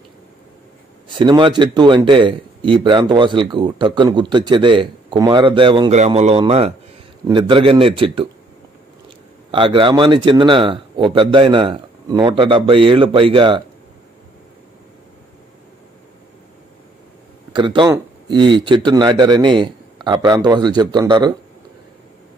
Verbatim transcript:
Cinema చెట్టు అంటే ఈ ప్రాంతవాసులకు టక్కును గుర్తొచ్చేదే కుమారదేవం గ్రామంలో ఉన్న నిద్రగన్నేరు చెట్టు. ఆ గ్రామానికి చెందిన ఓ పెద్ద ఆయన నూట డెబ్బై ఏళ్లు పైగా క్రితం ఈ చెట్టును నాటారని ఆ ప్రాంతవాసులు చెప్తుంటారు.